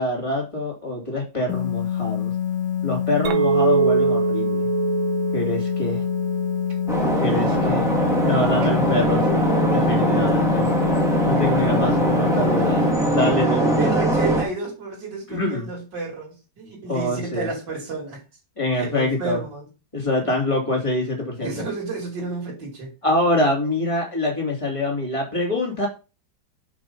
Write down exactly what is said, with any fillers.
cada rato o tres perros mojados. Los perros mojados huelen horrible. Pero es que... Pero es que... No, dame el perro. Definitivamente. No tengo ni la más remota duda. Dale del... El ochenta y dos por ciento escogen los perros. Y oh, diecisiete por ciento sí. Las personas. En efecto. Eso de tan loco ese diecisiete por ciento. Eso, eso, eso tienen un fetiche. Ahora, mira la que me salió a mí. La pregunta